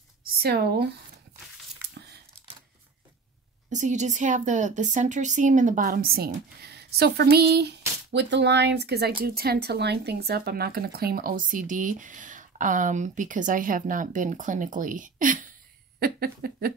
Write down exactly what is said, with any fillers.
So, so you just have the, the center seam and the bottom seam. So for me, with the lines, because I do tend to line things up, I'm not going to claim O C D um, because I have not been clinically